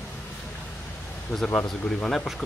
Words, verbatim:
Bez bardzo góry nie poszkodował.